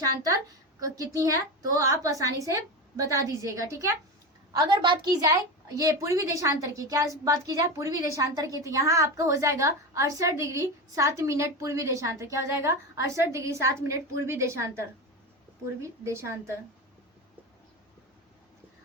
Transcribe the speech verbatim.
पक्षांतर कितनी है तो आप आसानी से बता दीजिएगा, ठीक है। अगर बात की जाए ये पूर्वी देशांतर की, क्या बात की जाए पूर्वी देशांतर की, तो यहाँ आपका हो जाएगा अड़सठ डिग्री सात मिनट पूर्वी देशांतर। क्या हो जाएगा? अड़सठ डिग्री सात मिनट पूर्वी देशांतर, पूर्वी देशांतर।